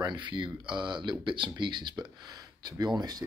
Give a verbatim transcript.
around a few uh, little bits and pieces, but to be honest,